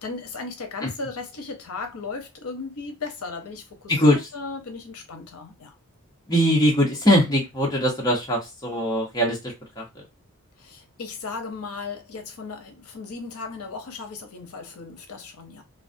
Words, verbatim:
dann ist eigentlich der ganze Mhm. restliche Tag läuft irgendwie besser. Da bin ich Wie gut fokussierter, bin ich entspannter, ja. wie wie gut ist denn die Quote, dass du das schaffst, so realistisch betrachtet? Ich sage mal, jetzt von, der- von sieben Tagen in der Woche schaffe ich es auf jeden Fall fünf, das schon, ja.